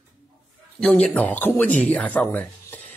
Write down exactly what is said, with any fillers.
Nhưng nhiệt đỏ không có gì Hải Phòng này.